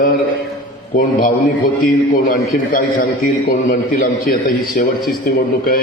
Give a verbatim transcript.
तर कोण भावनिक होतील, कोण आणखीन काही सांगतील, कोण म्हणतील आमची आता ही शेवटचीच निवडणूक आहे.